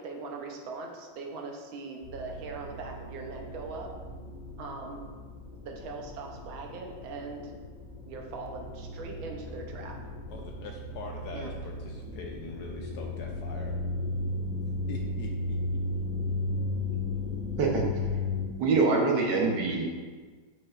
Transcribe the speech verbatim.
They want a response. They want to see the hair on the back of your neck go up. Um, the tail stops wagging, and you're falling straight into their trap. Well, the best part of that yeah. is participating and really stoke that fire. Well, you know, I really envy